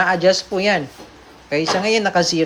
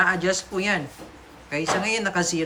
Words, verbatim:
Na-adjust po yan. Okay, so ngayon naka-zero